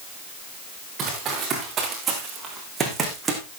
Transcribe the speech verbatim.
(no speech)